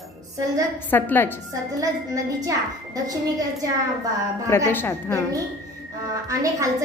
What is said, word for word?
सतलज सतलज सतलज नदीच्या दक्षिणेकडच्या प्रदेशात त्यांनी अनेक हालचाली